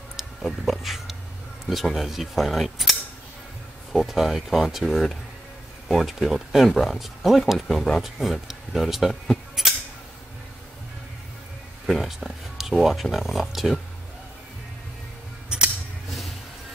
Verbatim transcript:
of the bunch. This one has E-Finite, full tie, contoured, orange peeled, and bronzed. I like orange peeled and bronzed. I don't know if you noticed that. Pretty nice knife. So we'll auction that one off too.